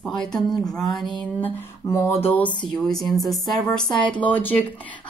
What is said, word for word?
Python running models using the server-side logic.